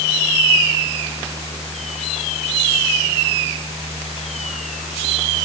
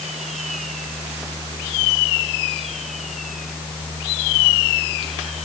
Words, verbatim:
(no speech)